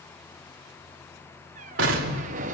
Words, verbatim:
(no speech)